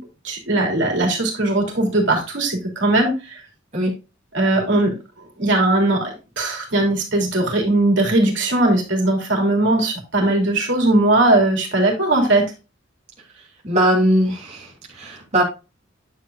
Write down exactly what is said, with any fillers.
tu la la la chose que je retrouve de partout, c'est que quand même, Oui. heu, on il y a un en il y a une espèce de ré une réduction, une espèce d'enfermement sur pas mal de choses où moi, heu, je suis pas d'accord, en fait. Bah, mmh, bah